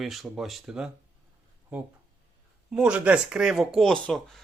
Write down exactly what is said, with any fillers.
Вийшло, бачите, да? Оп. Може десь криво, косо.